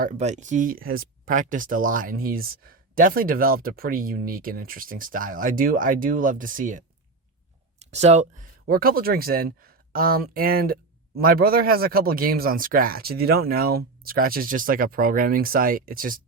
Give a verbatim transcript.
but he has practiced a lot, and he's definitely developed a pretty unique and interesting style. I do I do love to see it. So we're a couple drinks in, um, and my brother has a couple games on Scratch. If you don't know, Scratch is just like a programming site. It's just